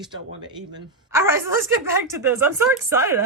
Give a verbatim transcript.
just don't want to even. All right, so let's get back to this. I'm so excited.